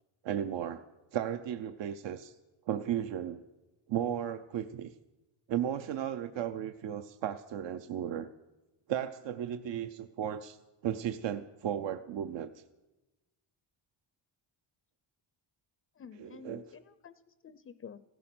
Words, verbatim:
anymore. Clarity replaces confusion more quickly. Emotional recovery feels faster and smoother. That stability supports consistent forward movement. Hmm, and you know, consistency too.